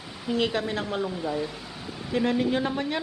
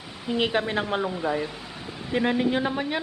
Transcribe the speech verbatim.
hingi kami ng malunggay. Tinanin nyo naman yan.